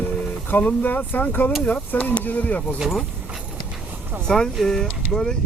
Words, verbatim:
Kalın da sen kalın yap, sen inceleri yap o zaman. Tamam. Sen e, böyle